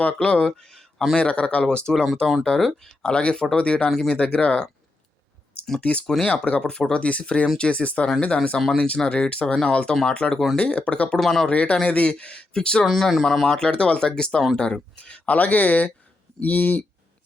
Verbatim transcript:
వాక్లో అమ్మే రకరకాల వస్తువులు అమ్ముతూ ఉంటారు. అలాగే ఫోటో తీయడానికి మీ దగ్గర తీసుకుని అప్పటికప్పుడు ఫోటో తీసి ఫ్రేమ్ చేసి ఇస్తారండి. దానికి సంబంధించిన రేట్స్ అవన్నీ వాళ్ళతో మాట్లాడుకోండి. ఎప్పటికప్పుడు మనం రేట్ అనేది ఫిక్స్డ్ ఉండదండి, మనం మాట్లాడితే వాళ్ళు తగ్గిస్తూ ఉంటారు. అలాగే ఈ